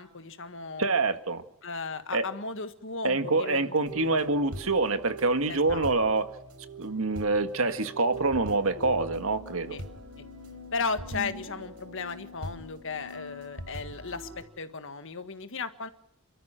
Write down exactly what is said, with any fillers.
diciamo, Certo, ehm, a a è modo suo è un in co è pochino in continua evoluzione perché ogni giorno Esatto. lo s mhmm, cioè si scoprono nuove cose, no, Sì, credo. sì. Però c'è, diciamo, un problema di fondo che, uhm, è l l'aspetto economico, quindi fino a quan